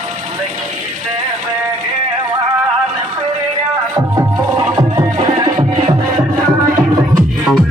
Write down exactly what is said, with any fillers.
(no speech)